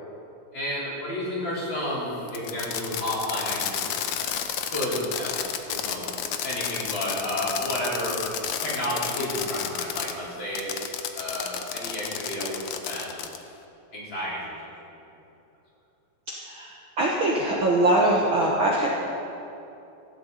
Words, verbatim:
And what do you think are some examples of offline activities that could have become anything but uh, whatever technology is trying to prevent? Like, let's say it's uh, any activity that would prevent anxiety from something. I think a lot of uh, I've had